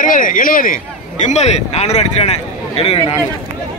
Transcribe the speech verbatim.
அறுபது எழுபது எண்பது நானூறு அடிச்சிட்டானே எழுபது நானூறு